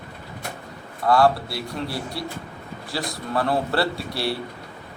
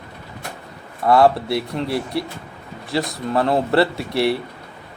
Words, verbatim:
आप देखेंगे कि जिस मनोवृत्ति के